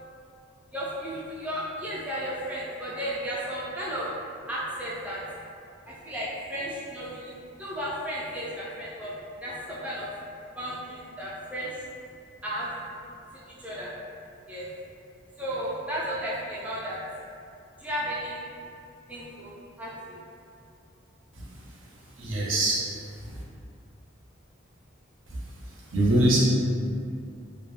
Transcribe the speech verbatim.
Your, you, your, yes, they are your friends, but then there are some kind of accents that I feel like friends should not really. Though we are friends, yes, we are friends, but there's some kind of boundaries that friends have with each other. Yes. So that's what I feel about that. Do you have anything to add to it? Yes. You really